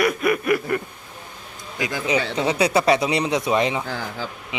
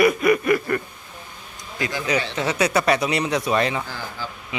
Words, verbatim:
ติดเออแต่แต่แปะตรงนี้มันจะสวยเนาะอ่าครับ